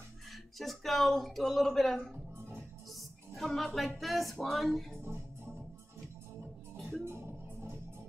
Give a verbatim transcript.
Just go do a little bit of, come up like this, one, two,